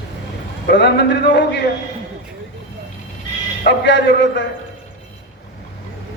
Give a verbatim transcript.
प्रधानमंत्री तो हो गया, अब क्या जरूरत है?